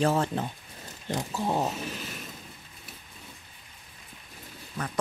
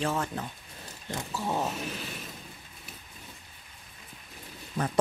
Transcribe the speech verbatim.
ยอดเนาะแล้วก็มา